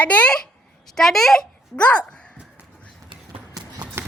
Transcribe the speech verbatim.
Ready? Steady, go!